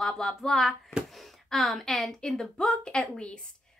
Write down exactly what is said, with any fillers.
blah, blah, blah. Um, and in the book, at least,